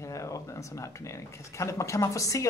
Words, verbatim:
av en sån här turnering. Kan, det, kan man få se